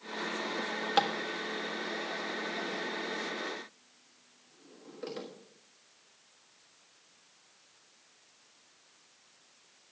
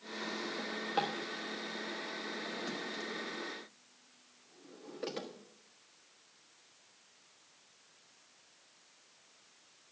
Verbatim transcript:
(no speech)